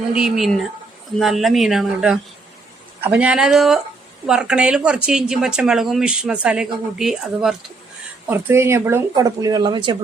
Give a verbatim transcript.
ഈ മീനിന് നല്ല മീനാണ് കേട്ടോ. അപ്പം ഞാനത് വറുക്കണയിൽ കുറച്ച് ഇഞ്ചിയും പച്ചമുളകും മിഷ് മസാലയൊക്കെ കൂട്ടി അത് വറുത്തു. വറുത്ത് കഴിഞ്ഞപ്പോഴും കുടപ്പുളി വെള്ളം വെച്ചപ്പോഴും